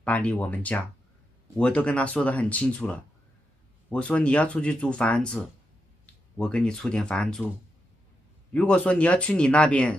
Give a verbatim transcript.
搬离我们家，我都跟他说得很清楚了。我说你要出去租房子，我给你出点房租。如果说你要去你那边